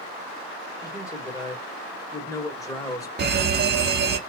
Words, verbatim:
I hinted that I would know what drowse...